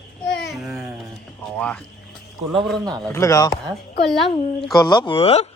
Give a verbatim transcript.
Kolhapur Kolhapur Kolhapur